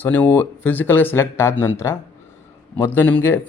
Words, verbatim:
so ನೀವು ಫಿಸಿಕಲ್ಗೆ select ಆದ ನಂತರ ಮೊದಲು ನಿಮಗೆ